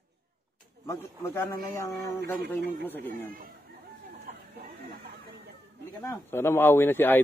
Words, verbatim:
Mag magkano na yung down payment mo sa ganyan? Hindi ka na. Sana makauwi na si Idol.